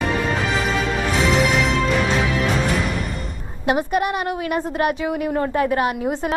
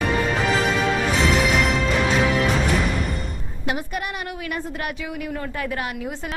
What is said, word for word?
ನಮಸ್ಕಾರ, ನಾನು ವೀಣಾ ಸುದ್ರಾಜು. ನೀವು ನೋಡ್ತಾ ಇದ್ದೀರಾ ನ್ಯೂಸ್.